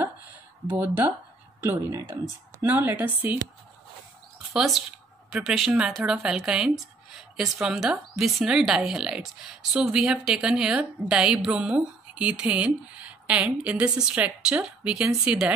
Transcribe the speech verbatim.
both the chlorine atoms. Now let us see. First preparation method of alkynes is from the vicinal dihalides. So we have taken here dibromoethane, and in this structure we can see that